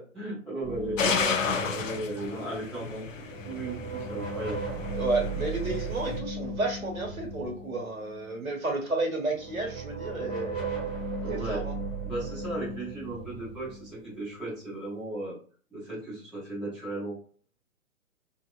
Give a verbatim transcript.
Ouais, mais les déguisements et tout sont vachement bien faits pour le coup, hein. Euh, même, enfin, le travail de maquillage, je veux dire, est, est ouais. fort, hein. Bah, c'est ça, avec les films un peu d'époque, c'est ça qui était chouette, c'est vraiment euh, le fait que ce soit fait naturellement.